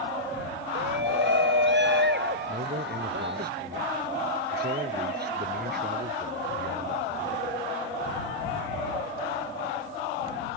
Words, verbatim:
Nowhere in the world on the planet is there a reef that may travel far beyond the continent.